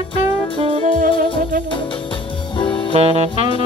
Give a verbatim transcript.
(no speech)